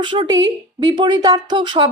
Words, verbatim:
প্রশ্নটি বিপরীতার্থক শব্দ